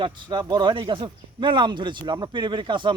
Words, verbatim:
গাছটা বড় হয় এই গাছে মেলা আম ধরেছিল, আমরা পেরে পেরে কাঁচা